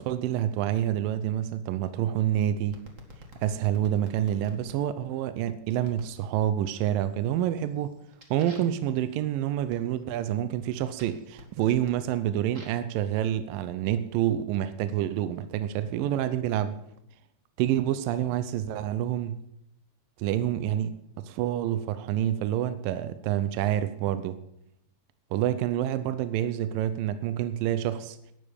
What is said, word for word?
الأطفال دي اللي هتوعيها دلوقتي مثلا، طب ما تروحوا النادي أسهل وده مكان للعب. بس هو هو يعني لمة الصحاب والشارع وكده هما بيحبوه. هما ممكن مش مدركين ان هما بيعملوه ده أذى. ممكن في شخص فوقيهم مثلا بدورين قاعد شغال على النت و- ومحتاج هدوء ومحتاج مش عارف ايه، ودول قاعدين بيلعبوا. تيجي تبص عليهم عايز تزعلهم، تلاقيهم يعني أطفال وفرحانين. فاللي هو انت انت مش عارف برضه. والله كان الواحد برضك بيعيش ذكريات انك ممكن تلاقي شخص